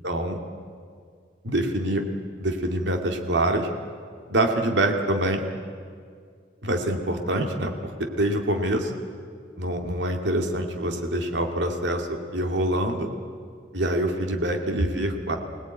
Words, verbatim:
Então, definir definir metas claras, dar feedback também vai ser importante, né, porque desde o começo não não é interessante você deixar o processo ir rolando, e aí o feedback ele vir com a